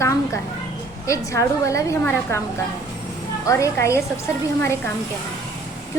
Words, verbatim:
काम का है, एक झाड़ू वाला भी हमारा काम का है और एक आई ए एस अफसर भी हमारे काम के हैं।